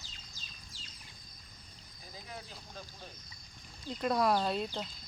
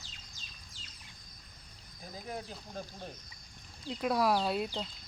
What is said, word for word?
इकडं हा हा येतं